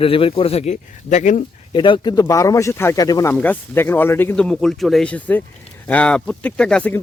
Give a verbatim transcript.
Delivery করে থাকি। দেখেন এটা কিন্তু বারো মাসে থাই কাটিমন আম গাছ। দেখেন অলরেডি কিন্তু মুকুল চলে এসেছে, প্রত্যেকটা গাছে কিন্তু